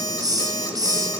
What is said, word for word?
(no speech)